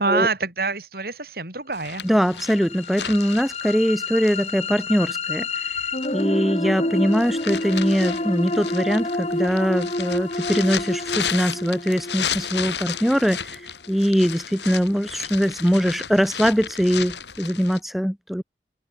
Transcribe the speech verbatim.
А, тогда история совсем другая. Да, абсолютно. Поэтому у нас скорее история такая партнерская. И я понимаю, что это не, ну, не тот вариант, когда э, ты переносишь всю финансовую ответственность на своего партнера и действительно можешь, что называется, можешь расслабиться и заниматься только